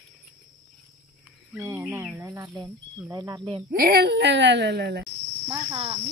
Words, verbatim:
nè nè lấy lạt lên lấy lạt lên lên lên lên lên lên má kha